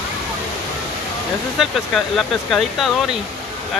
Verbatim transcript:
Esa es el pesca, la pescadita Dory.